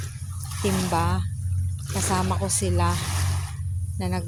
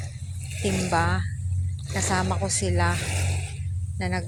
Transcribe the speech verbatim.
timba. Kasama ko sila na nag